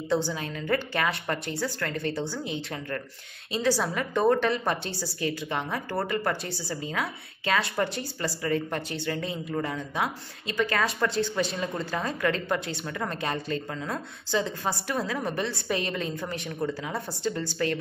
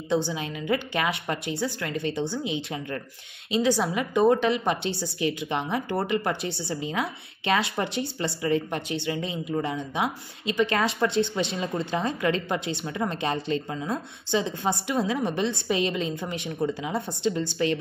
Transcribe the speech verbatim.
eight thousand nine hundred, cash purchases twenty-five thousand eight hundred. இந்த sumல total purchases கேட்டிருக்காங்க. total purchases அப்படினா cash purchase plus credit purchase ரெண்டே include ஆனது தான். இப்போ cash purchase questionல கொடுத்துட்டாங்க, credit purchase மட்டும் நம்ம calculate பண்ணனும். So அதுக்கு first வந்து நம்ம bills payable information கொடுத்தனால first bills payable